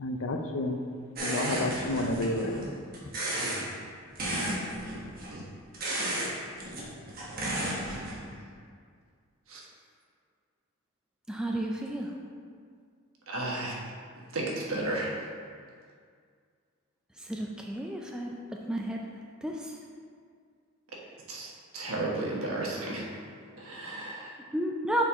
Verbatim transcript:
I got you. Y'all have action whenever you're ready. How do you feel? I think it's better. Is it okay if I put my head like this? It's terribly embarrassing.